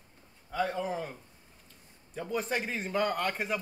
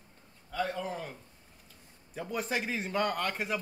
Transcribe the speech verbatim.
All right, um, y'all boys take it easy, man. I'll catch up.